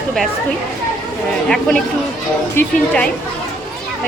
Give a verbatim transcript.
তো ব্যস্তই, এখন একটু টিফিন টাইম।